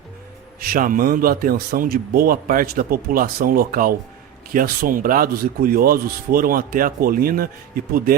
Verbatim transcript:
chamando a atenção de boa parte da população local, que assombrados e curiosos foram até a colina e puderam